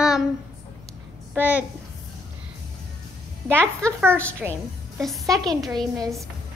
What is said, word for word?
Um, but that's the first dream. The second dream is